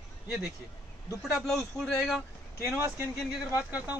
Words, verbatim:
ये देखिए दुपट्टा blouse full रहेगा। कैनवास कैन कैन की अगर बात करता हूँ